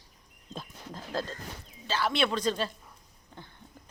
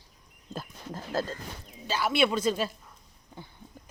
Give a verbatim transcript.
டாமியை பிடிச்சிருக்க.